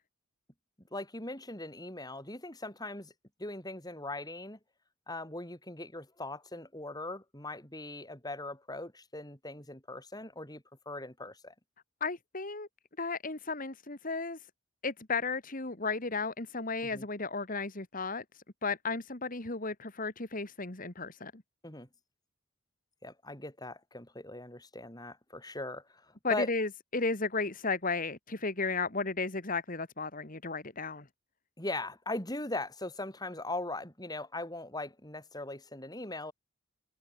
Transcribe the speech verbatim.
Like you mentioned in email, do you think sometimes doing things in writing, um, where you can get your thoughts in order might be a better approach than things in person, or do you prefer it in person? I think that in some instances, it's better to write it out in some way as Mhm, a way to organize your thoughts, but I'm somebody who would prefer to face things in person. mhm. Yep, I get that completely, understand that for sure. But it But is it is a great segue to figuring out what it is exactly that's bothering you to write it down. yeah, I do that. So sometimes I'll write, you know, I won't like necessarily send an email